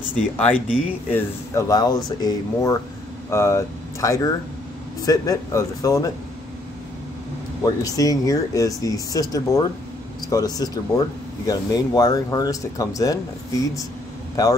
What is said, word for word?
The I D is allows a more uh, tighter fitment of the filament. What you're seeing here is the sister board. It's called a sister board. You got a main wiring harness that comes in, that feeds power